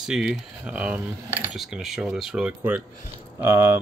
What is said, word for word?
See, um, I'm just going to show this really quick. Um,